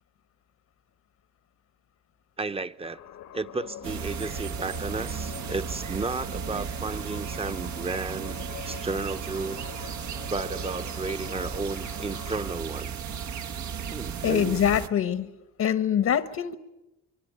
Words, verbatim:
I like that. It puts the agency back on us. It's not about finding some grand external truth, but about creating our own internal one. Exactly. And that can